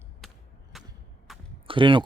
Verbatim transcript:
그래 놓고